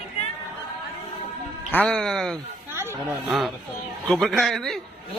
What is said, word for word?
కొబ్బరికాయని